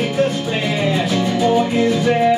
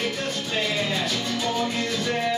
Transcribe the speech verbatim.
The splash, or is there